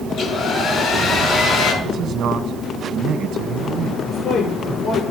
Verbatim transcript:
It is not negative.